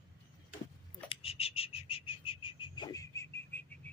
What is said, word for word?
(no speech)